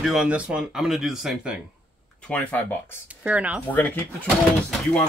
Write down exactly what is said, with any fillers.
Do on this one, I'm going to do the same thing. twenty-five bucks. Fair enough. We're going to keep the tools. You want